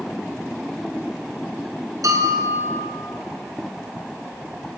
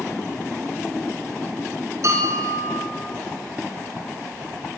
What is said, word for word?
(no speech)